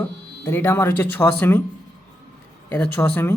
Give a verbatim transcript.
তাহলে এটা আমার হচ্ছে ছ সেমি, এটা ছ সেমি।